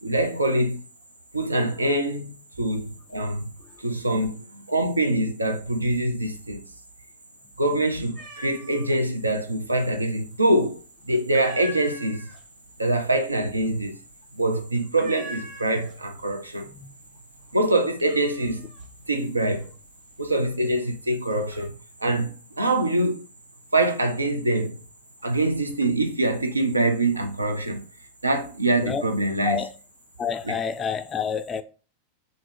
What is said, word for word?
will I call it, put an end to um to some companies that produces these things. Government should create agency that will fight against it. Though the- there are agencies that are fighting against this, but the problem is bribe and corruption. Most of these agencies take bribe, most of these agencies take corruption. And how will you fight against them, against this thing, if you are taking bribery and corruption? That, here the Well, problem lies. I, I, Okay. I, I, I